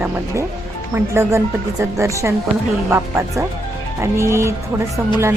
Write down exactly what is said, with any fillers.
मध्ये म्हटलं गणपतीचं दर्शन पण होईल बाप्पाचं आणि थोडंसं मुलांना